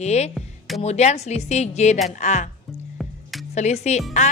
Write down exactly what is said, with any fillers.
kemudian selisih G dan A. Selisih A